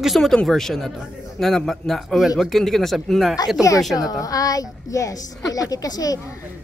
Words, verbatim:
Gusto mo tong version na to? Na, na, na well, wag hindi ko nasabi na itong uh, yes, version so, na to. Ah, uh, yes. I like it kasi